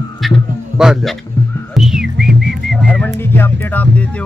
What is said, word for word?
बाहर जाओ। हर मंडी की अपडेट आप देते हो।